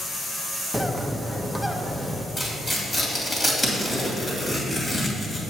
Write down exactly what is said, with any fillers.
(no speech)